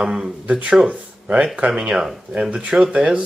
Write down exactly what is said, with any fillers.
um, the truth, right, coming out. And the truth is